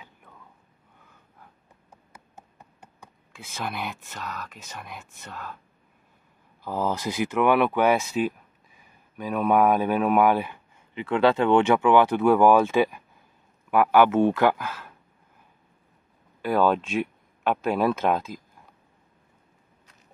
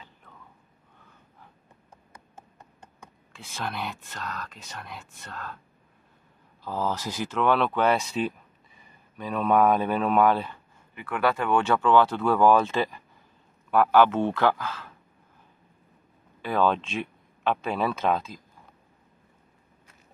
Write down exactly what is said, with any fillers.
Che sanezza, che sanezza. Oh, se si trovano questi, meno male, meno male. Ricordate, avevo già provato due volte, ma a buca. E oggi, appena entrati,